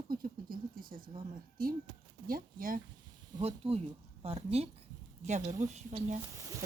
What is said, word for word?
Хочу поділитися з вами тим, як я готую парник для вирощування